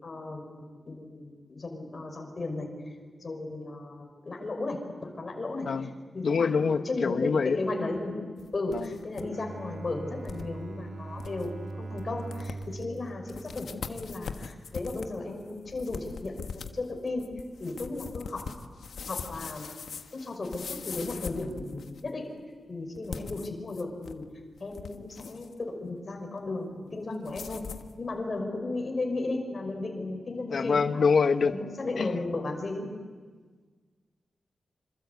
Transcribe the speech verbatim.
ờ, ừm, dòng ờ, dòng tiền này, rồi ờ, lãi lỗ này, thuật toán lãi lỗ này, Vâng, thì đúng các rồi, bạn đúng rồi, chưa nhớ kiểu như đến những vậy cái ấy. kế hoạch đấy. Ừ, Vâng, nên là đi ra ngoài mở rất là nhiều nhưng mà nó đều không thành công. Thì chị nghĩ là chị cũng rất ủng hộ em là nếu mà bây giờ em chưa đủ trải nghiệm, chưa tự tin thì tốt nhất là cứ học học và cứ cho rồi kiến thức, thì đến một thời điểm nhất định thì khi mà em đủ chín mùi rồi thì em cũng sẽ tự nhìn ra cái con đường kinh doanh của em thôi. Nhưng mà bây giờ mình cũng nghĩ nên nghĩ đi là mình định kinh doanh cái dạ gì, vâng, đúng rồi, đúng. mình xác định rồi mình mở bán gì.